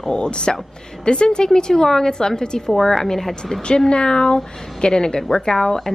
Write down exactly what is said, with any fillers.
old. So this didn't take me too long. It's eleven fifty-four. I'm gonna head to the gym now, get in a good workout, and